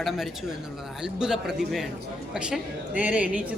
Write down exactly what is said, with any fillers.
പടം വരച്ചു എന്നുള്ളത് അത്ഭുത പ്രതിഭയാണ്. പക്ഷെ നേരെ എണീച്ച്